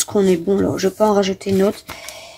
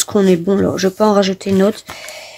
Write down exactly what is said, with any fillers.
qu'on est bon, alors je vais pas en rajouter une autre.